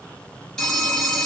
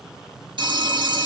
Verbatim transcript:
(no speech)